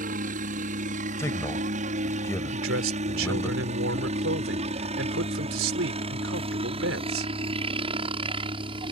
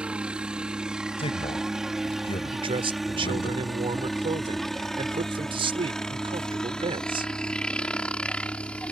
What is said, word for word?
Then more, you have dressed the children in warmer clothing and put them to sleep in comfortable beds.